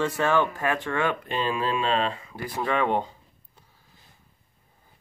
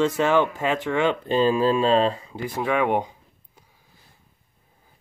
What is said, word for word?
This out, patch her up, and then uh, do some drywall.